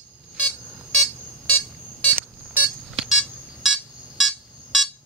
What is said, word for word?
(no speech)